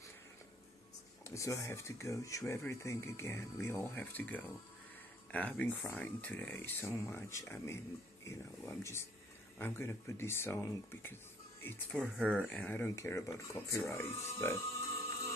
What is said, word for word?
So I have to go through everything again. We all have to go. I've been crying today so much. I mean, you know, I'm just, I'm gonna put this song because it's for her and I don't care about copyrights, but